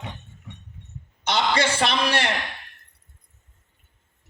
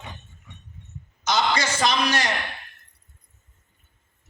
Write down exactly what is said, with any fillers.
आपके सामने